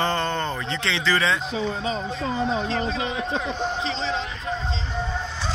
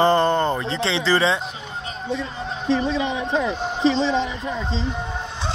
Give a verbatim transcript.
Oh, you can't do that. Look at all that turn. Keep looking at all that turn. Keep looking at all that turn, Keith.